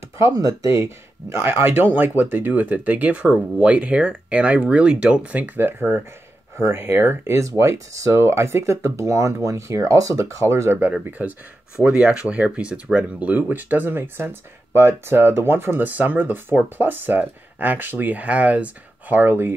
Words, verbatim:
the problem that they, I, I don't like what they do with it. They give her white hair, and I really don't think that her her hair is white. So I think that the blonde one here, also the colors are better because for the actual hairpiece it's red and blue, which doesn't make sense. But uh, the one from the summer, the four plus set, actually has Harley